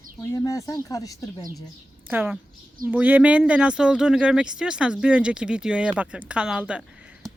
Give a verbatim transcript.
O yemeği sen karıştır bence. Tamam. Bu yemeğin de nasıl olduğunu görmek istiyorsanız bir önceki videoya bakın kanalda.